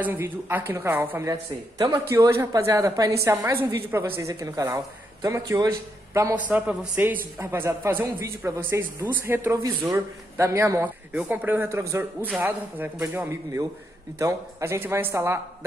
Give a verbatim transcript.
mais um vídeo aqui no canal Família T C. Tamo aqui hoje, rapaziada, para iniciar mais um vídeo para vocês aqui no canal. Tamo aqui hoje para mostrar para vocês, rapaziada, fazer um vídeo para vocês dos retrovisor da minha moto. Eu comprei o retrovisor usado, rapaziada, comprei de um amigo meu. Então, a gente vai instalar